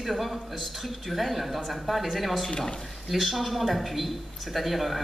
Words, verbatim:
structurels dans un pas les éléments suivants. Les changements d'appui, c'est-à-dire